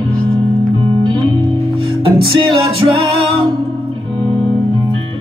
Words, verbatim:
until I drown.